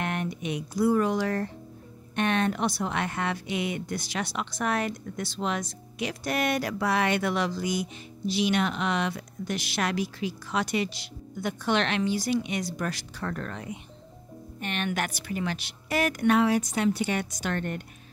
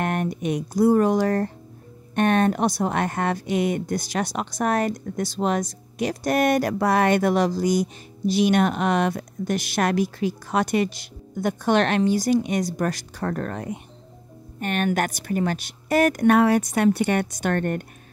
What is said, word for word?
and a glue roller. And also I have a Distress Oxide. This was gifted by the lovely Gina of the Shabby Creek Cottage. The color I'm using is Brushed Corduroy. And that's pretty much it. Now it's time to get started.